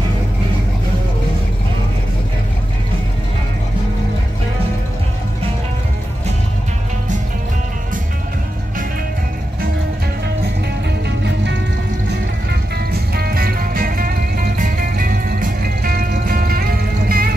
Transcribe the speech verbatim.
(no speech)